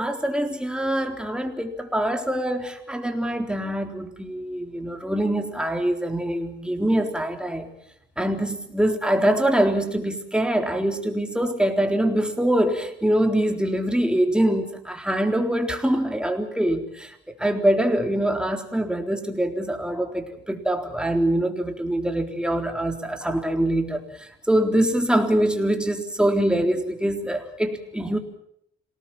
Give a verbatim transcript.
Parcel is here, come and pick the parcel. And then my dad would be, you know, rolling his eyes and he would give me a side eye. And this, this, I, that's what I used to be scared. I used to be so scared that, you know, before, you know, these delivery agents hand over to my uncle, I better, you know, ask my brothers to get this order pick, picked up and, you know, give it to me directly or uh, s- sometime later. So this is something which, which is so hilarious because uh, it, you